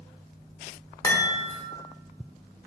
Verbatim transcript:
(no speech)